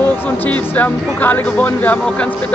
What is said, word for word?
Hochs und Tiefs, wir haben Pokale gewonnen, wir haben auch ganz bitter